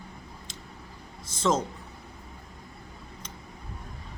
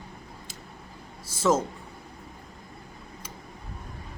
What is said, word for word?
So